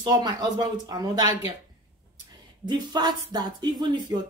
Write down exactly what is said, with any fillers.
saw my husband with another girl. The fact that even if your